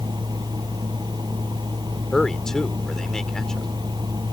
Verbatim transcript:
Hurry, too, or they may catch us.